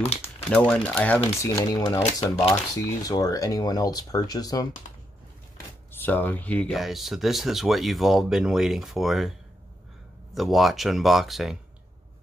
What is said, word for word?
No one, I haven't seen anyone else unbox these or anyone else purchase them. So here you go. Guys, so this is what you've all been waiting for. The watch unboxing.